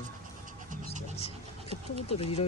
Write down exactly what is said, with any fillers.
ペットボトルいろいろ